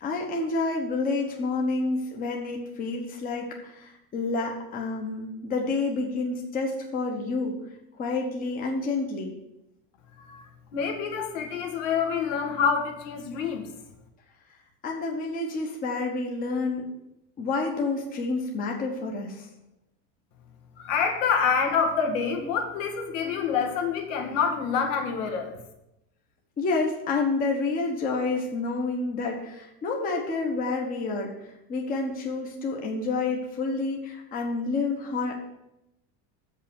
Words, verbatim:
I enjoy village mornings when it feels like la- um, the day begins just for you, quietly and gently. Maybe the city is where we learn how to chase dreams. And the village is where we learn why those dreams matter for us. At the end of the day, both places give you lessons we cannot learn anywhere else. Yes, and the real joy is knowing that no matter where we are, we can choose to enjoy it fully and live har-